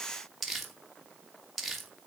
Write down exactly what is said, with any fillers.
(no speech)